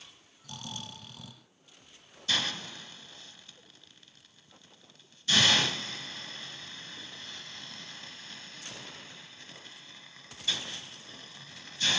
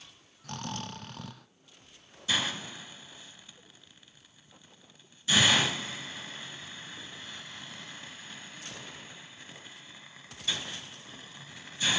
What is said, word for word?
(no speech)